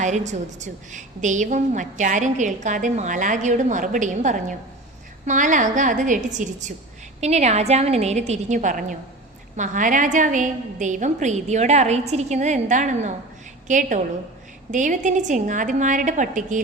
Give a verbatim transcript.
കാര്യം ചോദിച്ചു. ദൈവം മറ്റാരും കേൾക്കാതെ മാലാഖയോട് മറുപടിയും പറഞ്ഞു. മാലാഖ അത് കേട്ട് ചിരിച്ചു. പിന്നെ രാജാവിന് നേരെ തിരിഞ്ഞു പറഞ്ഞു, മഹാരാജാവേ, ദൈവം പ്രീതിയോടെ അറിയിച്ചിരിക്കുന്നത് എന്താണെന്നോ? കേട്ടോളൂ. ദൈവത്തിൻ്റെ ചെങ്ങാതിമാരുടെ പട്ടികയിൽ